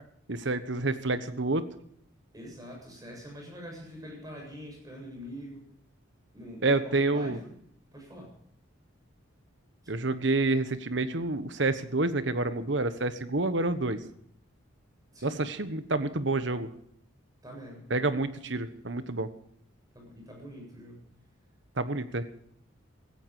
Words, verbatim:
Esse é o reflexo do outro. Exato, o C S é mais devagar, você fica ali paradinho, esperando o inimigo. Não, É, não eu corre quase. tenho. Pode falar. Eu joguei recentemente o, o C S dois, né? Que agora mudou, era C S G O, agora é o dois. Nossa, Sim, achei mu- tá muito bom o jogo. tá mesmo. Pega muito tiro, é muito bom. Tá, e tá bonito o jogo. Tá bonito, é.